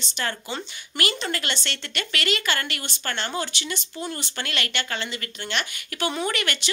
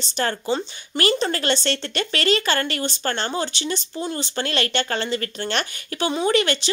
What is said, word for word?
டேஸ்டா இருக்கும். மீன் துண்டுகளை சேர்த்துட்டு பெரிய கரண்டி யூஸ் பண்ணாம ஒரு சின்ன ஸ்பூன் யூஸ் பண்ணி லைட்டா கலந்து விட்டுருங்க. இப்போ மூடி வச்சு